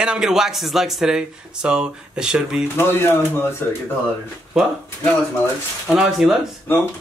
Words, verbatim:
And I'm gonna wax his legs today, so it should be. No, you're not waxing my legs today. Get the hell out of here. What? You're not waxing my legs. I'm not waxing your legs? No.